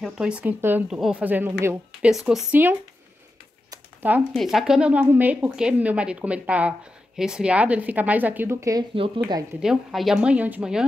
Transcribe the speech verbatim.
Eu tô esquentando, ou fazendo o meu pescocinho, tá? A cama eu não arrumei porque meu marido, como ele tá resfriado, ele fica mais aqui do que em outro lugar, entendeu? Aí amanhã de manhã